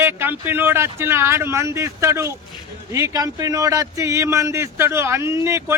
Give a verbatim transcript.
కంపెనీడు వచ్చిన ఆడు మంది ఇస్తాడు, ఈ కంపెనీడు వచ్చి ఈ మంది ఇస్తాడు, అన్ని